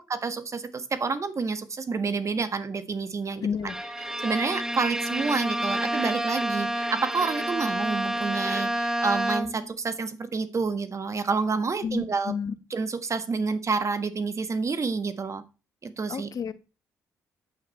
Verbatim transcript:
Kata sukses itu setiap orang kan punya sukses berbeda-beda kan definisinya gitu kan. Bener. Sebenarnya valid semua gitu, tapi balik lagi, apakah orang itu mau mempunyai, eee, mindset sukses yang seperti itu gitu loh. Ya kalau nggak mau ya tinggal Mhm. bikin sukses dengan cara definisi sendiri gitu loh, itu sih. Oke.